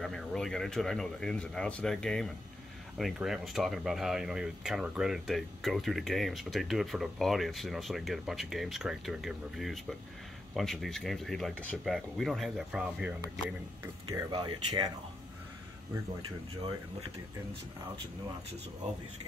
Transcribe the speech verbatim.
I mean, I really got into it. I know the ins and outs of that game, and I think Grant was talking about how, you know, he kind of regretted that they go through the games, but they do it for the audience, you know, so they can get a bunch of games cranked through and give them reviews. But a bunch of these games that he'd like to sit back. Well, we don't have that problem here on the Gaming with Garavaglia channel. We're going to enjoy and look at the ins and outs and nuances of all these games.